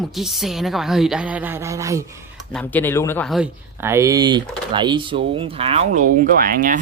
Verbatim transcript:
một chiếc xe nữa các bạn ơi. Đây đây đây đây đây, nằm trên này luôn nữa các bạn ơi. Đây, lấy xuống tháo luôn các bạn nha.